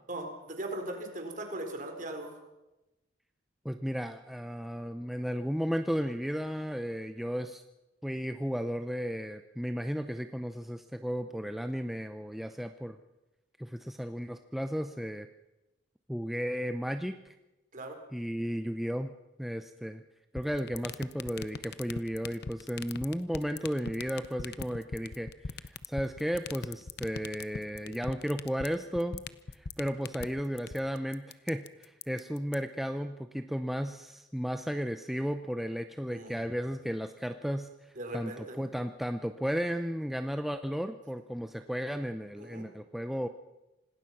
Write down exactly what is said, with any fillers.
No, te iba a preguntar que si te gusta coleccionarte algo. Pues mira, ah, en algún momento de mi vida eh, yo es- fui jugador de, me imagino que sí conoces este juego por el anime o ya sea por que fuiste a algunas plazas, eh, jugué Magic Claro. y Yu-Gi-Oh! Este, creo que el que más tiempo lo dediqué fue Yu-Gi-Oh! Y pues en un momento de mi vida fue así como de que dije, ¿sabes qué? Pues este, ya no quiero jugar esto, pero pues ahí desgraciadamente es un mercado un poquito más, más agresivo por el hecho de que hay veces que las cartas De tanto, repente. pu- tan- tanto pueden ganar valor por cómo se juegan en el, en Ujú. el juego